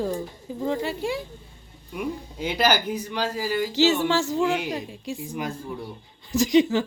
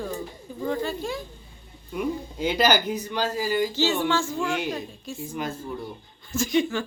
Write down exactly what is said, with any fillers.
বুড়োটাকে এটা ক্রিসমাসের ওই ক্রিসমাস বুড়োটাকে ক্রিসমাস বুড়ো